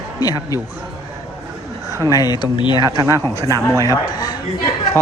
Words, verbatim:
นี่ครับอยู่ข้างในตรงนี้ครับทางด้านของสนามมวยครับ